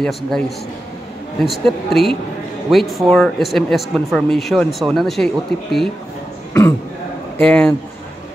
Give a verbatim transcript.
Yes guys. In step three, wait for S M S confirmation. So na na siya O T P and